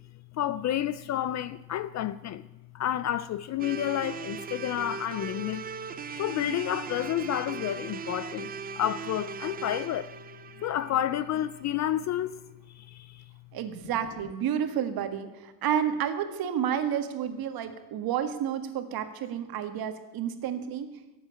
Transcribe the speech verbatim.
for brainstorming and content, and our social media like Instagram and LinkedIn for building a presence that is very important, Upwork and Fiverr for affordable freelancers. Exactly, beautiful, buddy. And I would say my list would be like voice notes for capturing ideas instantly,